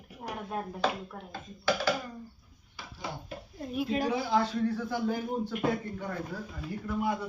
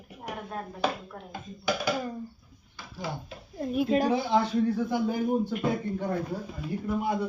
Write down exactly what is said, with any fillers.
अर्धा अर्धा किलो करायचं. इकडं अश्विनीचं चाललंय लोणचं पॅकिंग करायचं आणि इकडं माझं